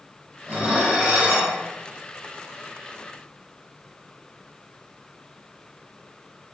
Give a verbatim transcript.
(no speech)